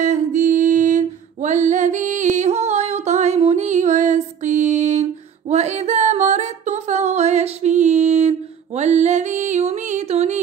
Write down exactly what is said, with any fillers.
يهدين والذي هو يطعمني ويسقين وإذا مرضت فهو يشفين والذي يميتني